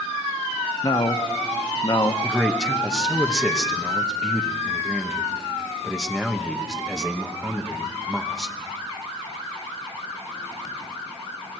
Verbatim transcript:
Now, now the great temple still exists in all its beauty and grandeur, but is now used as a Mohammedan mosque.